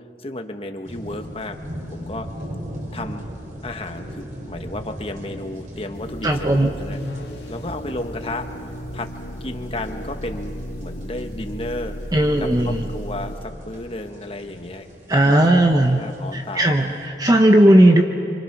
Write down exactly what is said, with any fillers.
ซึ่งมันเป็นเมนูที่เวิร์กมากผมก็ทำอาหารคือหมายถึงว่าพอเตรียมเมนูเตรียมวัตถุดิบเสร็จหมดแล้วเราก็เอาไปลงกระทะผัดกินกันก็เป็นเหมือนได้ดินเนอร์กับครอบครัวสักมื้อนึงอะไรอย่างเงี้ยอ่าพร้อมตาฟังดูนี่